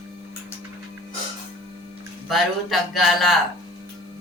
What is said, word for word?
బరువు తగ్గాలా?